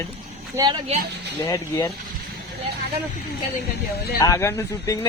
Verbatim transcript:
લેડો gear lead gear આગળનું shooting ક્યાં જઈને કરજે હવે આગળનું શૂટિંગ